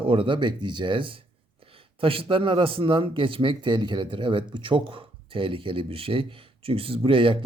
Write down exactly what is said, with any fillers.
Orada bekleyeceğiz. Taşıtların arasından geçmek tehlikelidir. Evet, bu çok tehlikeli bir şey. Çünkü siz buraya yaklaşık